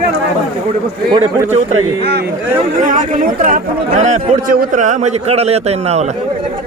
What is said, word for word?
पुढे पुढचे उतरा की पुढचे उतरा म्हणजे कडाला येता येईल नावाला.